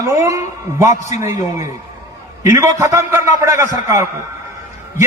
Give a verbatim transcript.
कानून वापसी नहीं होंगे, इनको खत्म करना पड़ेगा सरकार को।